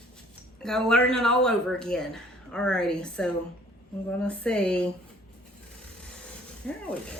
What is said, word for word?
Gotta learn it all over again. Alrighty, so I'm gonna say, there we